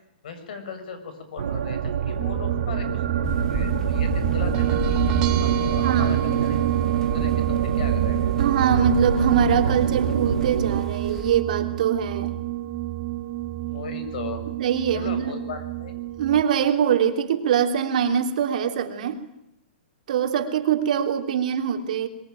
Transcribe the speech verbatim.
Western culture को support कर रहे हैं, जबकि वो लोग हमारे कुछ ये दिन दिलाते हैं कि हम हाँ हमारा कल्चर करेंगे तो फिर क्या करेंगे। हाँ मतलब हमारा कल्चर भूलते जा रहे हैं, ये बात तो है। वही तो सही है, चलो कोई मतलब बात नहीं। मैं वही बोल रही थी कि प्लस एंड माइनस तो है सब में, तो सबके खुद के ओपिनियन होते